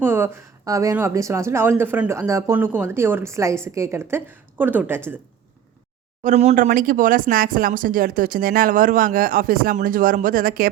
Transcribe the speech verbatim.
வேணும் அப்படின்னு சொல்லலாம் சொல்லி அவள் இந்த ஃப்ரெண்டு அந்த பொண்ணுக்கும் வந்துட்டு ஒரு ஸ்லைஸ் கேக் எடுத்து கொடுத்து விட்டாச்சுது. ஒரு மூன்றரை மணிக்கு போல் ஸ்நாக்ஸ் எல்லாமே செஞ்சு எடுத்து வச்சுருந்தேன். என்னால் வருவாங்க ஆஃபீஸ்லாம் முடிஞ்சு வரும்போது எதாவது கேட்பாங்க